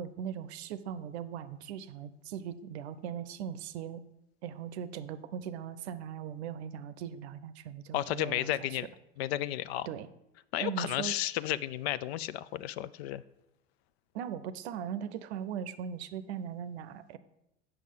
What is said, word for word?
那种释放我在婉拒想要继续聊天的信息，然后就整个空气当中散发让我没有很想要继续聊下去了，就哦，他就没再跟你没再跟你聊。对，那有可能是不是给你卖东西的，或者说就是，那我不知道，然后他就突然问说你是不是在哪哪哪儿？